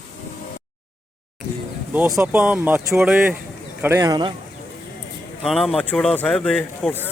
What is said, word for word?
ਦੋਸਤੋ ਆਪਾਂ ਮਾਛੀਵਾੜੇ ਖੜੇ ਹਾਂ ਨਾ, ਥਾਣਾ ਮਾਛੀਵਾੜਾ ਸਾਹਿਬ ਦੇ ਪੁਲਿਸ